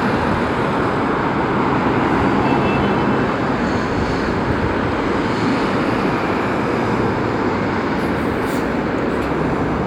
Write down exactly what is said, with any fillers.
(no speech)